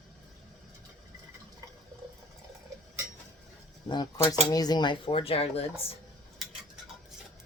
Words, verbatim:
Now, of course, I'm using my four jar lids.